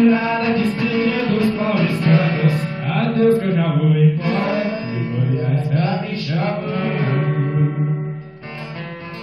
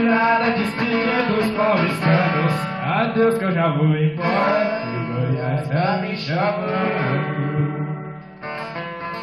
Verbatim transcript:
Nada de espinha dos paulistanos. Adeus que eu já vou embora, que o Goiás tá me chamando.